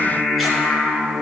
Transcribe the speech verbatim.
(no speech)